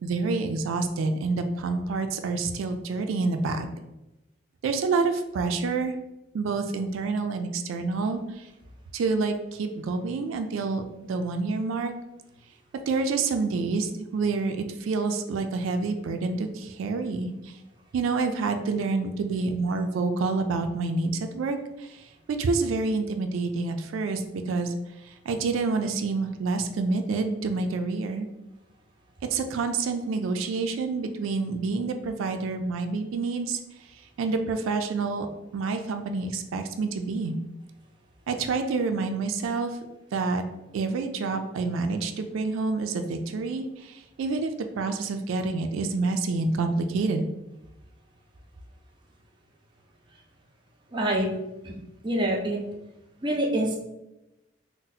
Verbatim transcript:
very exhausted and the pump parts are still dirty in the back. There's a lot of pressure, both internal and external, to like keep going until the one year mark. But there are just some days where it feels like a heavy burden to carry. You know, I've had to learn to be more vocal about my needs at work, which was very intimidating at first because I didn't want to seem less committed to my career. It's a constant negotiation between being the provider my baby needs and the professional my company expects me to be. I try to remind myself that every drop I manage to bring home is a victory, even if the process of getting it is messy and complicated. I, you know, it really is